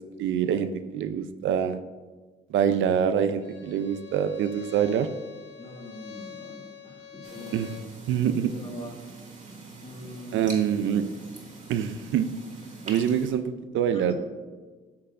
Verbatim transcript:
salir, hay gente que le gusta bailar, hay gente que le gusta. ¿Te gusta bailar? No, no, no, no, no, no. Eso, eso no va. Mm, Am, a mí sí me gusta un poquito bailar.